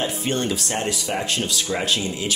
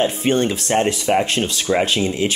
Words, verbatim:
That feeling of satisfaction of scratching an itch